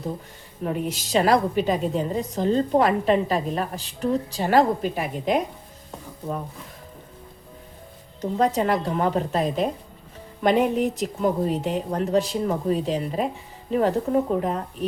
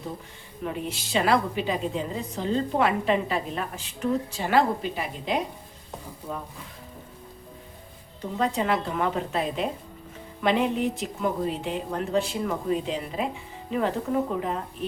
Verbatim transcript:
ನೋಡಿ ಎಷ್ಟು ಚೆನ್ನಾಗಿ ಉಪ್ಪಿಟ್ಟಾಗಿದೆ ಅಂದರೆ ಸ್ವಲ್ಪ ಅಂಟಂಟಾಗಿಲ್ಲ, ಅಷ್ಟು ಚೆನ್ನಾಗಿ ಉಪ್ಪಿಟ್ಟಾಗಿದೆ. ವಾವ್, ತುಂಬ ಚೆನ್ನಾಗಿ ಘಮ ಬರ್ತಾ ಇದೆ. ಮನೆಯಲ್ಲಿ ಚಿಕ್ಕ ಮಗು ಇದೆ, ಒಂದು ವರ್ಷದ ಮಗು ಇದೆ ಅಂದರೆ ನೀವು ಅದಕ್ಕೂ ಕೂಡ